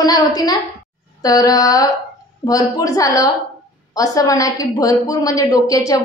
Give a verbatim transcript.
होणार होती ना। तर भरपूर झालं असं म्हणा की भरपूर म्हणजे डोक्याच्या